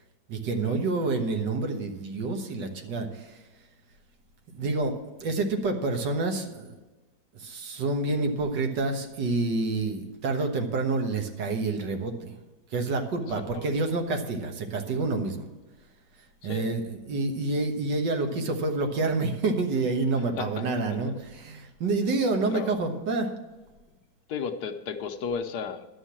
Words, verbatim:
Dije, no, yo en el nombre de Dios y la chingada. Digo, ese tipo de personas son bien hipócritas y tarde o temprano les cae el rebote, que es la culpa, porque Dios no castiga, se castiga uno mismo. Sí. Eh, y, y, y ella lo que hizo fue bloquearme y ahí no me pagó nada, ¿no? Digo, no me cojo. Ah. Digo, te, te costó esa...